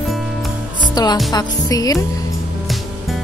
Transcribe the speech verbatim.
Setelah vaksin